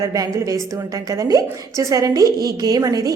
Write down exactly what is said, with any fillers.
Bangle వేస్తూ ఉంటాం కదండి. చూసారండి, ఈ గేమ్ అనేది